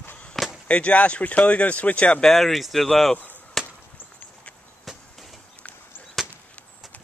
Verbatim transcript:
Hey Josh, we're totally gonna switch out batteries, they're low.